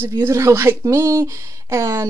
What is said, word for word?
of you that are like me and